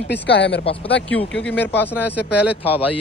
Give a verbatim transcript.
पिस का है मेरे पास, पता है क्यों? क्योंकि मेरे पास ना ऐसे पहले था भाई